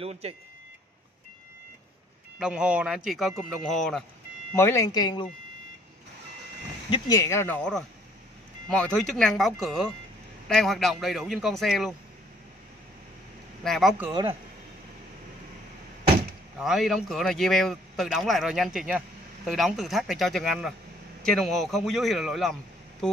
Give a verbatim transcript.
luôn chị. Đồng hồ nè anh chị coi cụm đồng hồ nè, mới lên keng luôn, nhích nhẹ cái là nổ rồi. Mọi thứ chức năng báo cửa đang hoạt động đầy đủ trên con xe luôn. Nè báo cửa nè. Đấy, đóng cửa này, dây beo tự đóng lại rồi nha anh chị nha. Tự đóng tự thắt để cho Trần Anh rồi. Trên đồng hồ không có dấu hiệu là lỗi lầm.